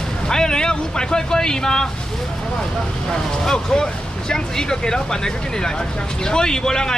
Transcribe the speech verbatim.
还有人要五百块鲑鱼吗？哦，可箱子一个给老板，哪个跟你来？鲑鱼我让来。